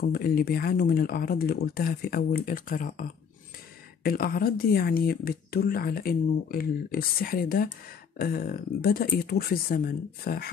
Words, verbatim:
اللي بيعانوا من الأعراض اللي قلتها في أول القراءة. الأعراض دي يعني بتدل على إنه السحر ده بدأ يطول في الزمن. ف